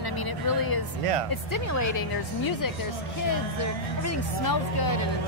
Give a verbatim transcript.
I mean, it really is, yeah. It's stimulating. There's music, there's kids, there, everything smells good. And